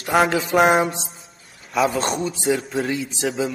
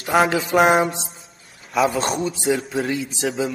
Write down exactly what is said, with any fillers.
Stangefpflanzt, have chutzer peritze